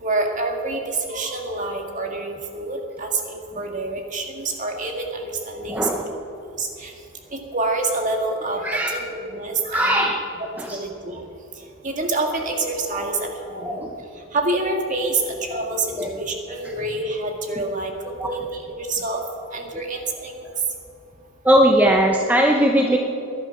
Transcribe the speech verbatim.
where every decision like ordering food, asking for directions, or even understanding simple cues requires a level of attentiveness and adaptability you don't often exercise at home. Have you ever faced a travel situation where you had to rely completely on yourself and your instincts? Oh, yes, I vividly